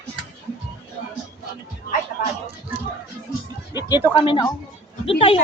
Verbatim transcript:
Dito kami na, oh. Doon tayo.